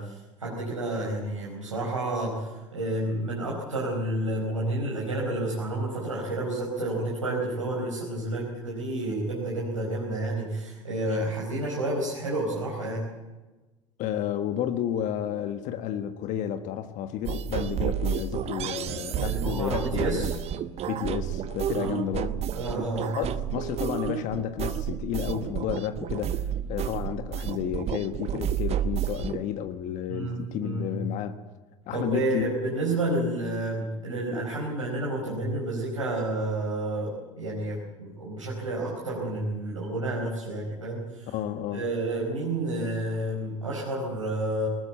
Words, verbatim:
حد كده يعني بصراحة آه، من أكتر المغنيين الأجانب اللي بسمع لهم الفترة الأخيرة، بالذات أغنية وايلد فلاور اللي لسه منزلها جديدة دي، جامدة جامدة جامدة يعني. آه، حزينة شوية بس حلوة بصراحة يعني. آه وبرضو آه الفرقة الكورية لو تعرفها، في فرقة باند كده بيعزفوا بتاعت اللي هي بي تي اس. بي تي اس فرقة جامدة برضه. في مصر طبعا يا باشا عندك ناس تقيلة قوي في موضوع الراب وكده. آه طبعا عندك واحد زي كايروكي، فرقة كايروكي سواء من العيد أو التيم اللي معاه أحمد طب مكي. بالنسبة لل... للألحان، بما إننا مهتمين بالمزيكا يعني بشكل أكتر من الغناء نفسه، يعني فاهم. اه اه آه، مين آه، أشهر